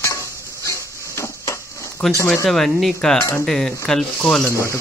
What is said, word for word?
కొంచెం అయితే అవన్నీ క అంటే కలుపుకోవాలన్నమాట.